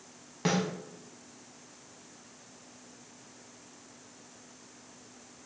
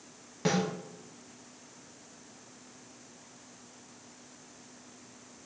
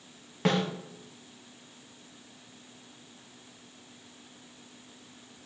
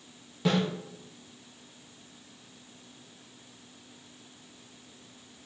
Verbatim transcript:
(no speech)